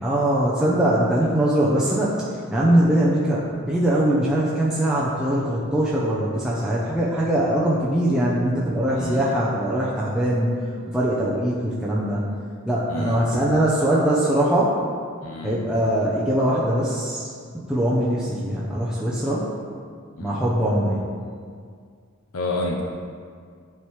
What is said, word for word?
اه تصدق انت عليك نظره، بس انا يا عم بالنسبه لي امريكا بعيده قوي، مش عارف كام ساعه بالطياره، تلتاشر ولا تسع ساعات، حاجه حاجه رقم كبير يعني، ان انت تبقى رايح سياحه تبقى رايح تعبان، وفرق توقيت والكلام ده. لا انا لو امم. هتسالني انا السؤال ده الصراحه امم. هيبقى اجابه واحده بس، طول عمري نفسي فيها اروح سويسرا مع حب عمري. اه انت.